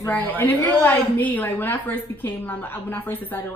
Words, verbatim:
Right. Like, and if you're like me, like when I first became, my, when I first decided